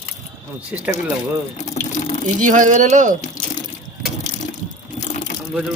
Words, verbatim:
চেষ্টা করলাম গো, ইজি হয়ে বেরোলো।